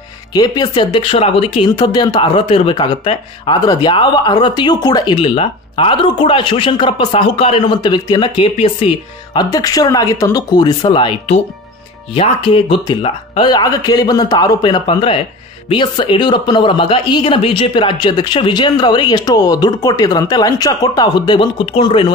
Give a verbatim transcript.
K P S C ಅಧ್ಯಕ್ಷರಾಗೋದಕ್ಕೆ ಇಂಥದ್ದೇ ಅಂತ ಅರ್ಹತೆ ಇರಬೇಕಾಗತ್ತೆ. ಆದರೆ ಅದು ಯಾವ ಅರ್ಹತೆಯೂ ಕೂಡ ಇರಲಿಲ್ಲ. ಆದರೂ ಕೂಡ ಶಿವಶಂಕರಪ್ಪ ಸಾಹುಕಾರ್ ಎನ್ನುವಂಥ ವ್ಯಕ್ತಿಯನ್ನ ಕೆ ಪಿ ಎಸ್ ಸಿ ಅಧ್ಯಕ್ಷರನ್ನಾಗಿ ತಂದು ಕೂರಿಸಲಾಯಿತು. ಯಾಕೆ ಗೊತ್ತಿಲ್ಲ. ಆಗ ಕೇಳಿ ಬಂದಂಥ ಆರೋಪ ಏನಪ್ಪಾ ಅಂದ್ರೆ, ಬಿ ಎಸ್ ಯಡಿಯೂರಪ್ಪನವರ ಮಗ ಈಗಿನ ಬಿಜೆಪಿ ರಾಜ್ಯಾಧ್ಯಕ್ಷ ವಿಜೇಂದ್ರ ಅವರಿಗೆ ಎಷ್ಟೋ ದುಡ್ಡು ಕೊಟ್ಟಿದ್ರಂತೆ, ಲಂಚ ಕೊಟ್ಟು ಆ ಹುದ್ದೆ ಬಂದು ಕುತ್ಕೊಂಡ್ರು ಎನ್ನುವ